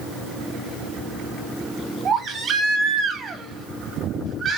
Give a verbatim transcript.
(no speech)